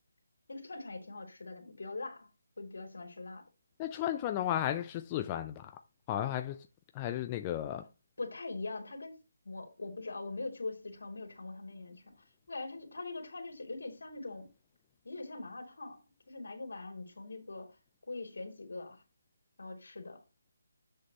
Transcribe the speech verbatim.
那个串串也挺好吃的，感觉比较辣，我比较喜欢吃辣的。那串串的话还是吃四川的吧？好像还是还是那个不太一样，它跟我我不知道，我没有去过四川，我没有尝过他们那边的串，我感觉它它这个串就是有点像那种，有点像麻辣烫，就是拿一个碗，你从那个锅里选几个，然后吃的。